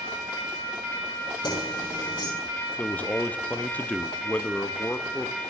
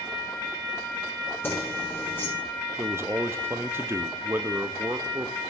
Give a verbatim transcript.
There was always plenty to do, whether at work or